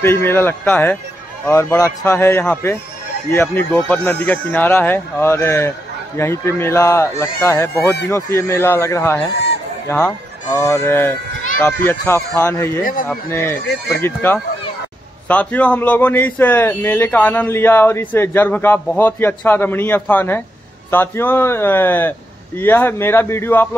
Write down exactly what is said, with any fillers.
पे ही मेला लगता है और बड़ा अच्छा है यहाँ पे। ये अपनी गोपर नदी का किनारा है और यहीं पे मेला लगता है। बहुत दिनों से ये मेला लग रहा है यहाँ और काफ़ी अच्छा स्थान है ये अपने प्रकृति का। साथियों, हम लोगों ने इस मेले का आनंद लिया और इस जर्भ का बहुत ही अच्छा रमणीय स्थान है। साथियों, यह मेरा वीडियो आप